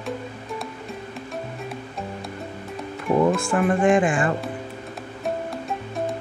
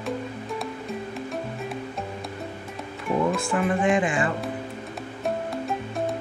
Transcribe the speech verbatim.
Pull some of that out.